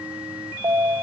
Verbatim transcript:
(no speech)